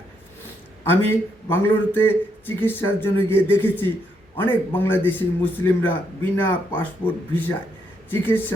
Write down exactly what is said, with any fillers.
আমি বাংলাদেশে চিকিৎসার জন্য গিয়ে দেখেছি অনেক বাংলাদেশি মুসলিমরা বিনা পাসপোর্ট ভিসায় চিকিৎসা